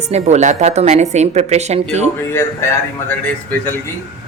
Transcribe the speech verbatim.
इसने बोला था, तो मैंने सेम प्रिपरेशन की। हो गई है तैयारी मदर डे स्पेशल की।